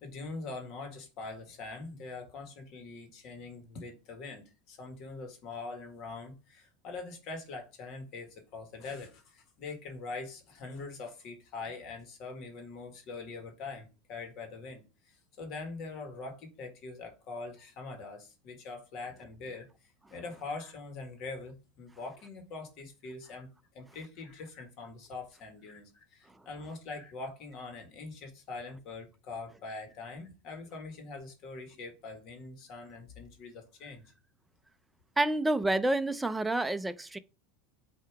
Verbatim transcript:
The dunes are not just piles of sand, they are constantly changing with the wind. Some dunes are small and round, while others stretch like giant waves across the desert. They can rise hundreds of feet high, and some even move slowly over time, carried by the wind. So then there are rocky plateaus are called hamadas, which are flat and bare, made of hard stones and gravel. Walking across these fields am completely different from the soft sand dunes, almost like walking on an ancient silent world carved by time. Every formation has a story shaped by wind, sun, and centuries of change. And the weather in the Sahara is extreme.